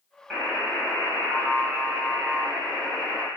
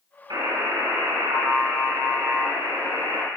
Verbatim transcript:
(no speech)